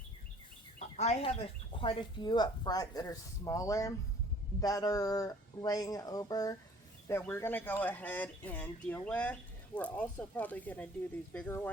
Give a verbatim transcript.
I have a, quite a few up front that are smaller that are laying over that we're going to go ahead and deal with. We're also probably going to do these bigger ones.